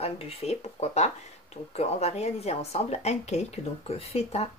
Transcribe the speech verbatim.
un buffet, pourquoi pas. Donc on va réaliser ensemble un cake, donc feta